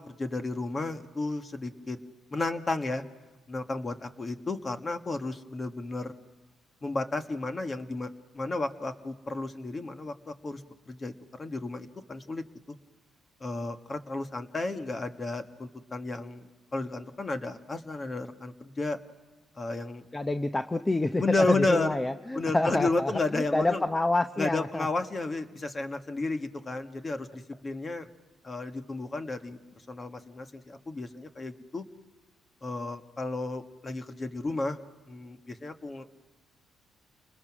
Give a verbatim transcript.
kerja dari rumah itu sedikit menantang ya, menantang buat aku itu karena aku harus bener-bener membatasi mana yang di ma mana waktu aku perlu sendiri, mana waktu aku harus bekerja itu. Karena di rumah itu kan sulit gitu, eee, karena terlalu santai, nggak ada tuntutan yang kalau di kantor kan ada atasan, ada rekan kerja, eee, yang Nggak ada yang ditakuti gitu ya bener kalau di bener rumah ya. bener, kalau di rumah tuh nggak ada yang Nggak ada mana nggak pengawasnya. ada pengawasnya, bi bisa seenak sendiri gitu kan. Jadi harus disiplinnya, eee, ditumbuhkan dari personal masing-masing sih. Aku biasanya kayak gitu, eee, kalau lagi kerja di rumah, mmm, biasanya aku